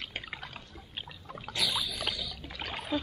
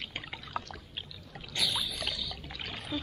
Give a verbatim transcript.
(no speech)